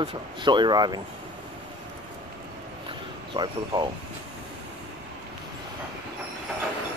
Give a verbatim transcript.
Shortly arriving. Sorry for the poll.